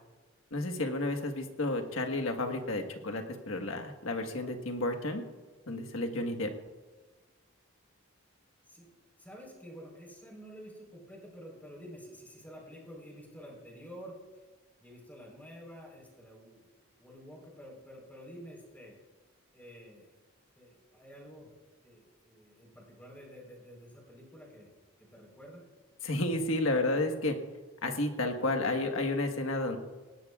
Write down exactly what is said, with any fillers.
No sé si alguna vez has visto Charlie y la fábrica de chocolates, pero la la versión de Tim Burton, donde sale Johnny Depp. Sí, ¿sabes que? Bueno, esa no la he visto completa, pero, pero dime, si, si, si sé la película, he visto la anterior, y he visto la nueva, este, la Willy Wonka, pero, pero, pero dime, este, eh, eh, ¿hay algo eh, eh, en particular de, de, de, de esa película que, que te recuerda? Sí, sí, la verdad es que así, tal cual, hay hay una escena don